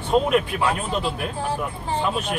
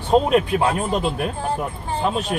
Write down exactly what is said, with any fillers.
서울에 비 많이 온다던데? 아까 사무실